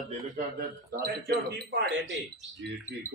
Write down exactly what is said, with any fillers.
ਦਿਲ ਕਰਦਾ ਦੱਸ ਕਿਲੋ ਪਹਾੜੇ ਤੇ ਜੀ ਠੀਕ